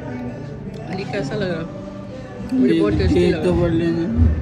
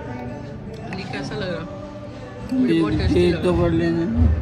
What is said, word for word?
कैसा लग रहा? रिपोर्ट कैसी लगा?